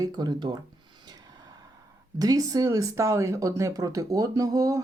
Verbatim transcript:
коридор. Дві сили стали одне проти одного,